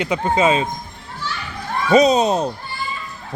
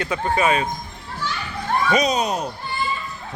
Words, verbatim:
Это пихают. Гол!